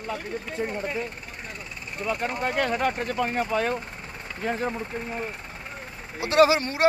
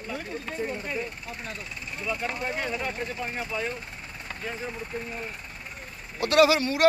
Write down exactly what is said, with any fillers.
ਜਵਾਕਾਂ ਨੂੰ ਕਹਿ ਕੇ ਸਾਡਾ ਅੱਠੇ 'ਚ ਪਾਣੀ ਨਾ ਪਾਇਓ, ਜਿੰਨੇ ਚਿਰ ਮੁੜ ਕੇ ਨਹੀਂ ਆਏ। ਉਧਰ ਫਿਰ ਮੂਹਰੇ